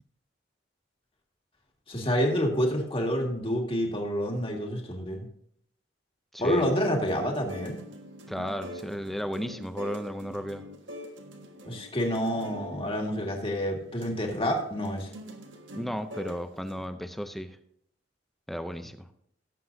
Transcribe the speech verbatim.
Se está viendo los cuatro escuadrón, Duque, Pablo Londra y todos estos, tío. Pablo Sí, Londra rapeaba también. claro, sí, era buenísimo Pablo Londra cuando rapeaba. Pues es que no. Ahora la música que hace precisamente rap no es. No, pero cuando empezó sí, era buenísimo.